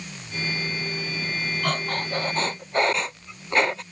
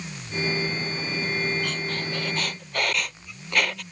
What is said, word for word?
(no speech)